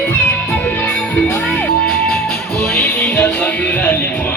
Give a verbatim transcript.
गोळी दिलं बघुराले